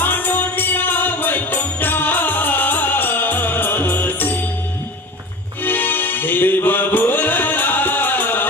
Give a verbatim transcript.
देव